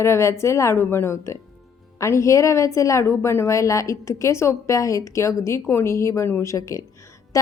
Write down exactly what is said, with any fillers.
रव्याचे लाडू बनवते आणि हे रव्याचे लाडू बनवायला इतके सोपे आहेत की अगदी कोणीही बनवू शकेल।